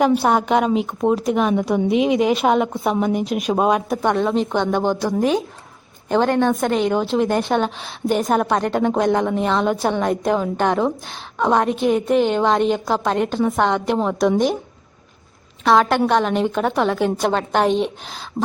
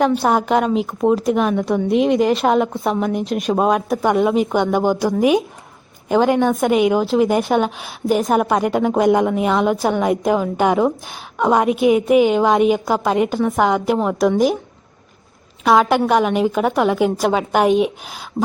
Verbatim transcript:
మొత్తం సహకారం మీకు పూర్తిగా అందుతుంది. విదేశాలకు సంబంధించిన శుభవార్త త్వరలో మీకు అందబోతుంది. ఎవరైనా సరే ఈరోజు విదేశాల దేశాల పర్యటనకు వెళ్ళాలని ఆలోచనలు అయితే ఉంటారు. వారికి అయితే వారి యొక్క పర్యటన సాధ్యమవుతుంది. ఆటంకాలు అనేవి ఇక్కడ తొలగించబడతాయి.